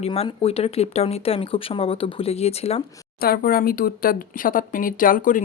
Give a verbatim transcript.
পরিমাণ, ওইটার ক্লিপটাও নিতে আমি খুব সম্ভবত ভুলে গিয়েছিলাম। তারপর আমি দুধটা সাত আট মিনিট জাল করে